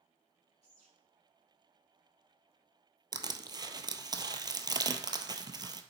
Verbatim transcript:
(no speech)